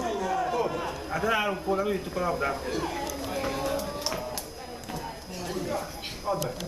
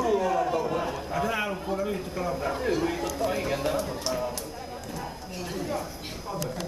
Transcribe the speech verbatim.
Hát nálunk volna, vittük a labdát.